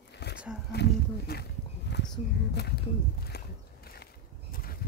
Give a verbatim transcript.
자매도 있고 가수각도 있고